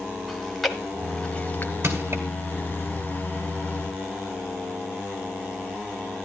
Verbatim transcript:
(no speech)